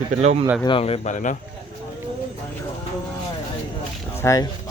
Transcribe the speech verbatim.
เป็นลมแล้วพี่น้องเลยบาดเลยเนาะใช่